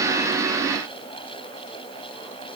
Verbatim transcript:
(no speech)